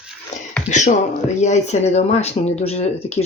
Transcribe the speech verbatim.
І що, яйця не домашні, не дуже такі